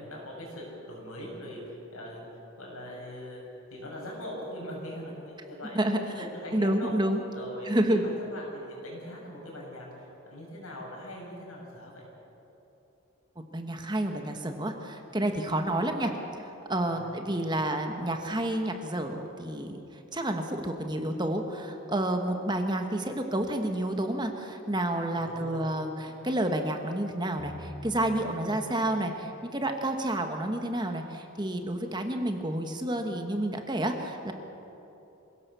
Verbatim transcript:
nó có cái sự đổi mới rồi, ờ, gọi là, thì nó là giác ngộ khi mà nghe được những cái thể loại nhạc cụ nó đánh Cũng đúng, cũng đúng. Rồi thì bản thân bạn thì thì đánh giá là một cái bài nhạc, ờ, như thế nào là hay, như thế nào là dở vậy? Một bài nhạc hay, một bài nhạc dở á? Cái này thì khó nói lắm nha. Ờ, tại vì là nhạc hay, nhạc dở thì chắc là nó phụ thuộc vào nhiều yếu tố. Ờ, một bài nhạc thì sẽ được cấu thành từ nhiều yếu tố mà, nào là từ, ờ, cái lời bài nhạc nó như thế nào này, cái giai điệu nó ra sao này, những cái đoạn cao trào của nó như thế nào này. Thì đối với cá nhân mình của hồi xưa thì như mình đã kể á, là